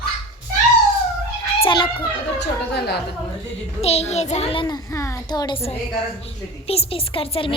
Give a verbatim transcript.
चला ते हे झालं ना. हां थोडंसं पीस पीस कर. चल मी